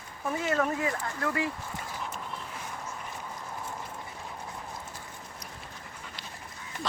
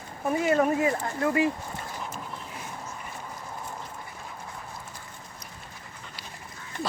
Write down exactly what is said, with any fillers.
ഒന്നും ചെയ്യില്ല ഒന്നും ചെയ്യില്ല ലൂബി.